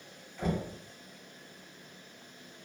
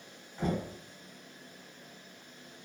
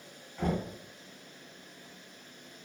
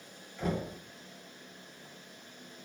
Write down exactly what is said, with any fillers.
(no speech)